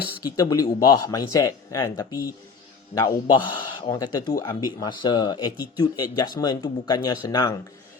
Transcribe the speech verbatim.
kita boleh ubah mindset kan, tapi nak ubah orang kata tu ambil masa. Attitude adjustment tu bukannya senang.